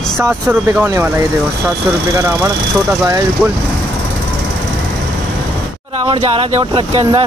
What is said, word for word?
सात सौ रुपये का होने वाला है। ये देखो सात सौ रुपये का रावण, छोटा सा है बिल्कुल। रावण जा रहा है देखो ट्रक के अंदर।